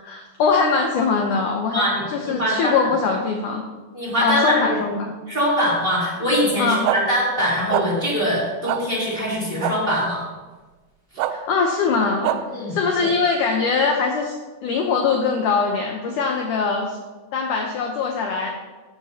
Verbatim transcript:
我还蛮喜欢的，我还啊，就是你滑去过不少地方。你滑啊，双板单板双板。双板哇，我以前是滑啊单板，然后我这个冬天是开始学双板了。啊，是吗？是不嗯，是因为感觉还是灵活度更高一点，不像那个单板需要坐下来？